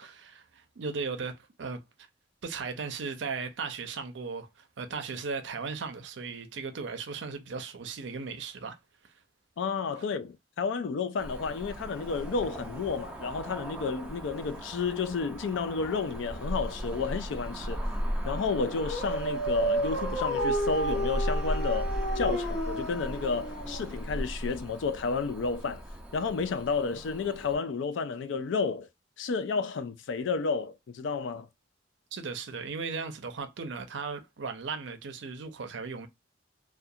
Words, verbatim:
有的有的，呃，不才，但是在大学上过，呃，大学是在台湾上的，所以这个对我来说算是比较熟悉的一个美食吧。啊，对，台湾卤肉饭的话，因为它的那个肉很糯嘛，然后它的那个那个那个汁就是进到那个肉里面，很好吃，我很喜欢吃。然后我就上那个 YouTube 上面去搜有没有相关的教程，我就跟着那个视频开始学怎么做台湾卤肉饭。然后没想到的是，那个台湾卤肉饭的那个肉是要很肥的肉，你知道吗？是的，是的，因为这样子的话炖了它软烂了，就是入口才会有